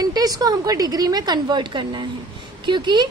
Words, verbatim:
percentage को हमको degree में कन्वर्ट करना है, क्योंकि